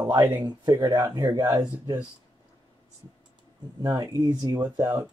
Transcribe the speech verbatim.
lighting figured out in here, guys. It just it's not easy without